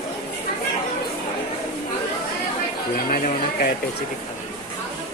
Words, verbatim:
पुराना जमाना का टैक्सी दिखा